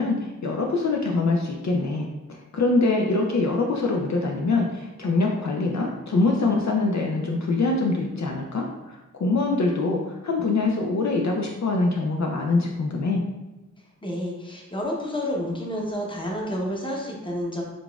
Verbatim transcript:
여러 부서를 경험할 수 있겠네. 그런데 이렇게 여러 부서를 옮겨 다니면 경력 관리나 전문성을 쌓는 데에는 좀 불리한 점도 있지 않을까? 공무원들도 한 분야에서 오래 일하고 싶어 하는 경우가 많은지 궁금해. 네, 여러 부서를 옮기면서 다양한 경험을 쌓을 수 있다는 점